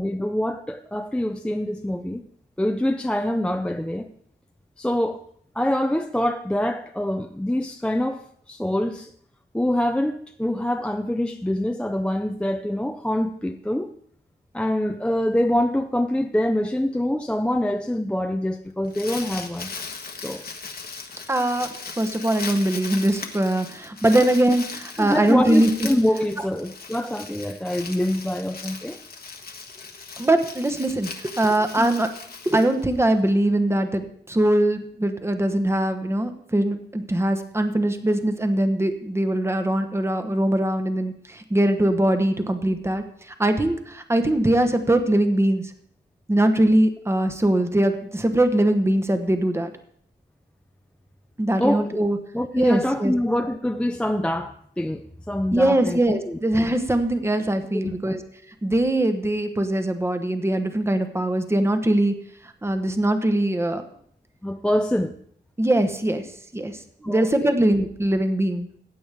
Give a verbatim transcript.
You know what? After you've seen this movie, which which I have not, by the way. So I always thought that um, these kind of souls who haven't, who have unfinished business, are the ones that you know haunt people, and uh, they want to complete their mission through someone else's body just because they don't have one. So Uh, first of all, I don't believe in this, uh, but then again, uh, I that's don't what really. this movie is. Uh, it's not something that I live by or something. But just listen, uh, I'm not, I don't think I believe in that. That soul that, uh, doesn't have, you know, fin- it has unfinished business, and then they they will ra- ron- ra- roam around and then get into a body to complete that. I think I think they are separate living beings, not really uh, souls. They are separate living beings that they do that. That you know. Okay, To, okay, you're yes, talking yes. about it could be some dark thing, some dark Yes, yes. entity. There's something else I feel because they they possess a body and they have different kind of powers. They are not really uh, this is not really uh, A person. yes, yes, yes. They're a Okay. separate living, living being.